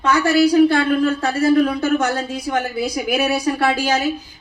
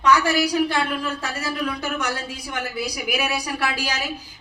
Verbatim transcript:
పాత రేషన్ కార్డులు ఉన్న తల్లిదండ్రులు ఉంటారు, వాళ్ళని తీసి వాళ్ళకి వేసే వేరే రేషన్ కార్డు ఇవ్వాలి.